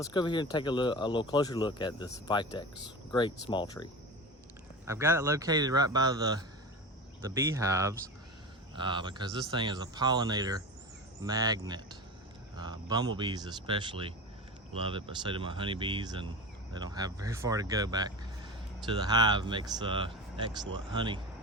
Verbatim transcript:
Let's go over here and take a little, a little closer look at this Vitex. Great small tree. I've got it located right by the, the beehives uh, because this thing is a pollinator magnet. Uh, bumblebees especially love it, but so do my honeybees, and they don't have very far to go back to the hive. Makes uh, excellent honey.